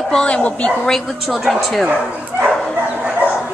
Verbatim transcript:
And will be great with children too.